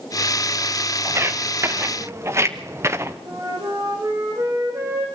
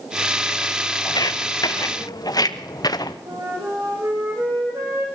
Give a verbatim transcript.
(no speech)